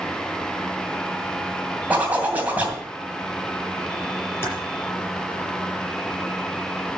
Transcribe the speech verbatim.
(no speech)